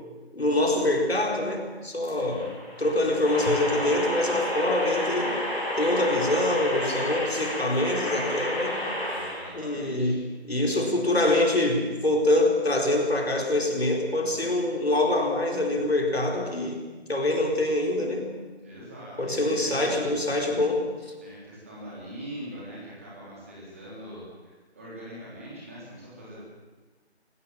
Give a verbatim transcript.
no nosso mercado, né, só trocando informações aqui dentro, mas lá fora alguém tem, tem outra visão, são outros equipamentos até, né? E, e isso futuramente, voltando, trazendo para cá esse conhecimento, pode ser um, um algo a mais ali no mercado que, que alguém não tem ainda, né? Exato. Pode ser um insight, um insight bom. Tem a questão da língua, né, que acaba masterizando organicamente, né? Você não precisa fazer